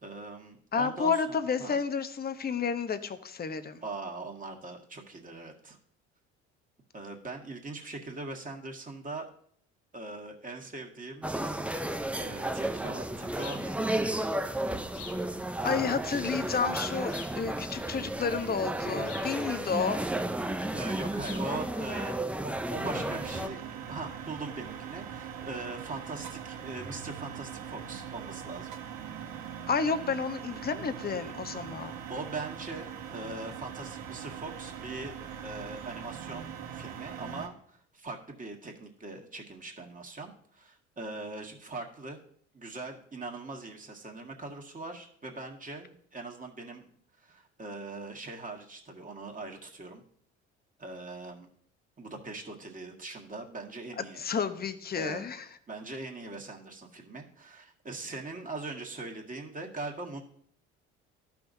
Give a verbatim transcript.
Aa, bu Ondan arada Wes sonra Anderson'ın filmlerini de çok severim. aa, onlar da çok iyidir, evet. Ee, ben ilginç bir şekilde Wes Anderson'da e, en sevdiğim Or maybe one of our commercials. Ay, hatırlayacağım, şu e, küçük çocukların da olduğu. Değil miydi o? e, yok o e, başka bir şey. Ha, buldum benimkini. E, Fantastic, e, mister Fantastic Fox olması lazım. Ay yok, ben onu izlemedim o zaman. O bence e, Fantastic mister Fox bir e, animasyon filmi ama farklı bir teknikle çekilmiş bir animasyon. E, farklı, güzel, inanılmaz iyi bir seslendirme kadrosu var ve bence en azından benim e, şey hariç, tabii onu ayrı tutuyorum. E, Budapest Oteli dışında bence en iyi. Tabii ki. E, bence en iyi Wes Anderson filmi. E, senin az önce söylediğin de galiba Mut